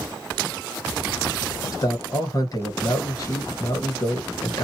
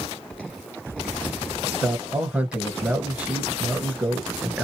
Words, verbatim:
Stop all hunting of mountain sheep, mountain goat, and